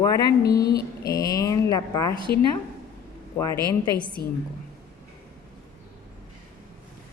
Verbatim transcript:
Guaraní en la página cuarenta y cinco.